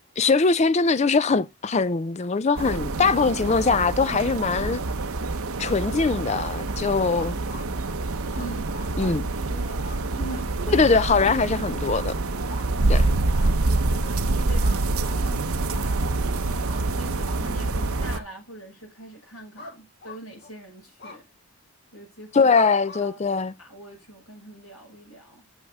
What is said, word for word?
学术圈真的就是很很怎么说，很大部分情况下都还是蛮纯净的，就嗯，对对对，好人还是很多的，对。下来，或者是开始看看都有哪些人去，有机会对对对，把握住，跟他们聊一聊。